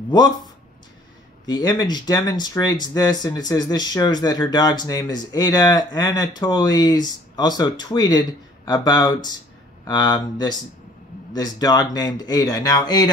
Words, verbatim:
Woof! The image demonstrates this, and it says this shows that her dog's name is Ada. Anatoly's also tweeted about um, this this dog named Ada. Now, Ada